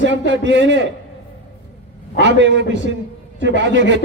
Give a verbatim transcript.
आमचा डीएनए आम्ही ओबीसीची बाजू घेतो.